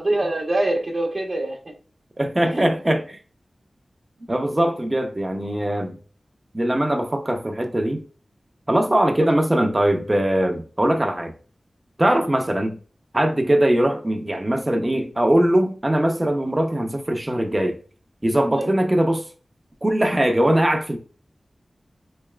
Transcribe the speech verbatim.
قضيها داير كده وكده يعني. لا بالظبط بجد يعني آه، لما انا بفكر في الحته دي. خلاص لو على كده مثلا طيب آه، اقول لك على حاجه. تعرف مثلا حد كده يروح يعني مثلا ايه اقول له انا مثلا ومراتي هنسافر الشهر الجاي، يظبط لنا كده بص كل حاجه وانا قاعد في